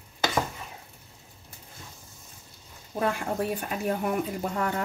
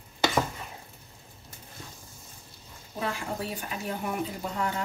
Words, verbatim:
وراح اضيف عليهم البهارات.